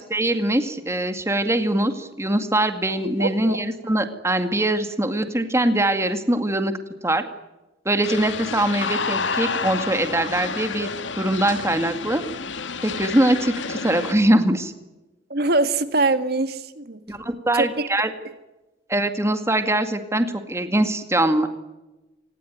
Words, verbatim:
değilmiş. Ee, şöyle Yunus, Yunuslar beynlerinin yarısını, yani bir yarısını uyuturken diğer yarısını uyanık tutar. Böylece nefes almayı ve tehlikeyi kontrol ederler diye bir durumdan kaynaklı tek gözünü açık tutarak uyuyormuş. Süpermiş. Yunuslar, ger evet Yunuslar gerçekten çok ilginç canlı.